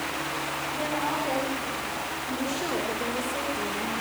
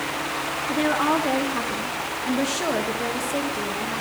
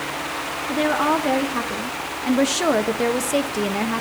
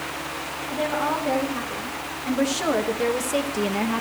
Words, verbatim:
They were all very happy, and were sure that there was safety in their happiness.